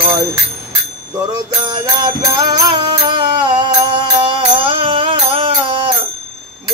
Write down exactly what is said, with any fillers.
দরজাটা